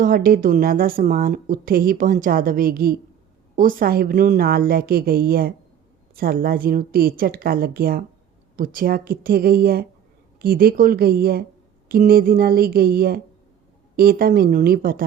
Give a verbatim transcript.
ਤੁਹਾਡੇ ਦੋਨਾਂ ਦਾ ਸਮਾਨ ਉੱਥੇ ਹੀ ਪਹੁੰਚਾ ਦੇਵੇਗੀ। ਉਹ ਸਾਹਿਬ ਨੂੰ ਨਾਲ ਲੈ ਕੇ ਗਈ ਹੈ। ਸਰਲਾ ਜੀ ਨੂੰ ਤੇਜ਼ ਝਟਕਾ ਲੱਗਿਆ। ਪੁੱਛਿਆ, ਕਿੱਥੇ ਗਈ ਹੈ? ਕਿਹਦੇ ਕੋਲ ਗਈ ਹੈ? ਕਿੰਨੇ ਦਿਨਾਂ ਲਈ ਗਈ ਹੈ? ਇਹ ਤਾਂ ਮੈਨੂੰ ਨਹੀਂ ਪਤਾ।